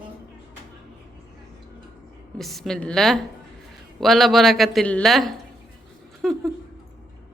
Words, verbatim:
বিসমিল্লাহ ওয়ালা বারাকাতিল্লাহ।